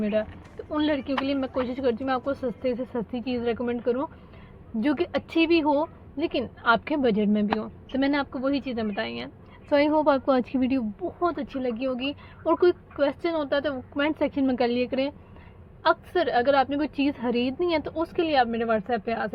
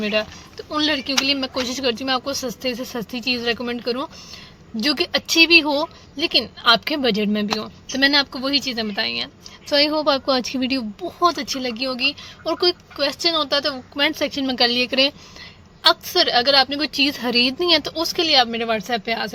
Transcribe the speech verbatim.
मेरा। तो उन लड़कियों के लिए मैं कोशिश करती हूँ मैं आपको सस्ते से सस्ती चीज़ रेकमेंड करूँ जो कि अच्छी भी हो लेकिन आपके बजट में भी हो। तो मैंने आपको वही चीज़ें बताई हैं। सो आई होप आपको आज की वीडियो बहुत अच्छी लगी होगी, और कोई क्वेश्चन होता है तो वो कमेंट सेक्शन में कर लिया करें। अक्सर अगर आपने कोई चीज़ खरीदनी है तो उसके लिए आप मेरे व्हाट्सएप पे आ